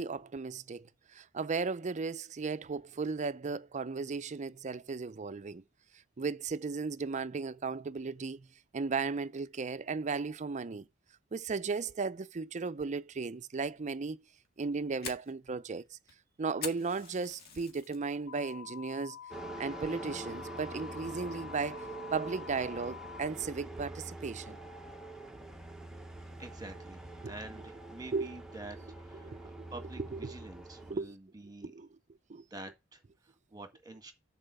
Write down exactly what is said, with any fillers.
Optimistic, aware of the risks, yet hopeful that the conversation itself is evolving, with citizens demanding accountability, environmental care, and value for money, which suggests that the future of bullet trains, like many Indian development projects, not, will not just be determined by engineers and politicians, but increasingly by public dialogue and civic participation. Exactly. And maybe that uh, public vigilance will be that what ens-